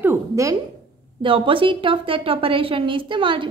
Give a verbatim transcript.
two. Then the opposite of that operation is the multi